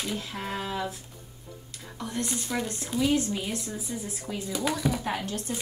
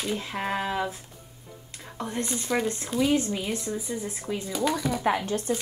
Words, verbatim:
We have, oh, this is for the Squeeze Me. So this is a Squeeze Me. We'll look at that in just a